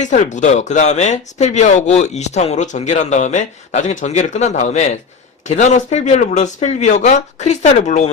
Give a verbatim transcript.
크리스탈을 묻어요. 그 다음에 스펠비어하고 이슈탐으로 전개를 한 다음에 나중에 전개를 끝난 다음에 게나노 스펠비어를 불러서 스펠비어가 크리스탈을 불러오면